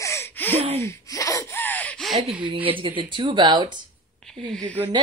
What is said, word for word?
Done. I think we can get to get the tube out. We can go next.